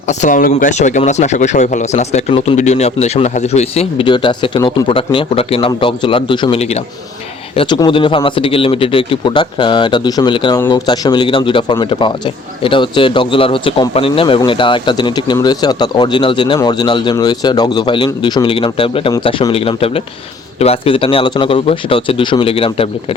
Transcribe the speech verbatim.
আসসালামু আলাইকুম গাইস, সবাই কেমন আছেন? আশা করি সবাই ভালো আছেন। আজকে একটা নতুন ভিডিও নিয়ে আপনাদের সামনে হাজির হয়েছি। ভিডিওটা আছে একটা নতুন প্রোডাক্ট নিয়ে। প্রোডাক্টের নাম ডগজোলার দুইশো মিলিগ্রাম। এটা হচ্ছে কুমুদিনী ফার্মাসিউটিক্যাল লিমিটেডের একটি প্রোডাক্ট। এটা দুইশো মিলিগ্রাম এবং চারশো মিলিগ্রাম দুইটা ফরম্যাটে পাওয়া যায়। এটা হচ্ছে ডগজোলার হচ্ছে কোম্পানির নাম এবং এটা একটা জেনেটিক নেম রয়েছে, অর্থাৎ অরিজিনাল যে নেম অরিজিনাল নেম রয়েছে ডগজোফাইলিন দুইশো মিলিগ্রাম ট্যাবলেট এবং চারশো মিলিগ্রাম ট্যাবলেট। তবে আজকে যেটা নিয়ে আলোচনা করবো সেটা হচ্ছে দুইশো মিলিগ্রাম ট্যাবলেট।